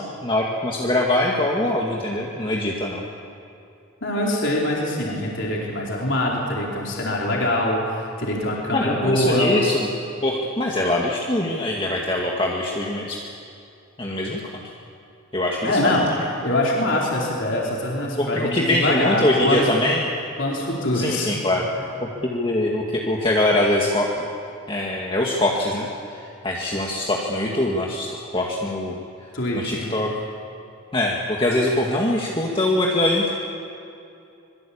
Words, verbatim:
Na hora que começou a gravar é igual o áudio, entendeu? Não edita, não. Não, eu sei, mas assim, a gente teria que ir mais arrumado, teria que ter um cenário legal, teria que ter uma câmera Ah, isso, boa. isso. Pô, mas é lá do estúdio, né? Ele já vai ter alocado o estúdio mesmo. É no mesmo canto. Eu acho que É, eles fazem. não, eu acho massa essa ideia, você tá dizendo assim, pra Porque o que gente vende muito devagar, hoje em dia planos, também. planos Sim, futuros. sim, claro. Porque o que, o que a galera às vezes corta é, é os cortes, né? A gente lança os cortes no YouTube, lança os cortes no, no Twitch. TikTok. É, porque às vezes o povo não escuta o episódio inteiro.